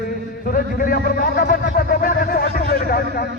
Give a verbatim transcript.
सूरज गिरिया पर मौका पर